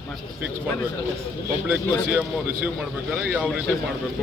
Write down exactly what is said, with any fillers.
Fix ಮಾಡಬೇಕು. Public C M receive ಮಾಡ್ಬೇಕಾದ್ರೆ ಯಾವ ರೀತಿ ಮಾಡಬೇಕು